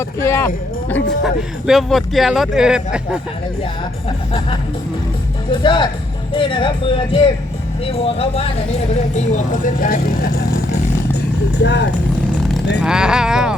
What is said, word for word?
ปวดเกียร์เรือปวดเกียร์รถอืดสุดยอดนี่นะครับมืออาชีพตีหัวเข้าบ้านอย่างนี้เขาเรียกตีหัวคนเส้นชัยสุดยอดอ้าว